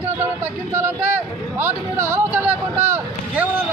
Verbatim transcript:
తగ్గించాలంటే వాటి మీద ఆలోచన లేకుండా కేవలం